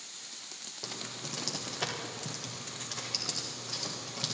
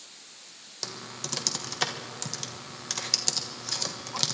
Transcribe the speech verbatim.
(no speech)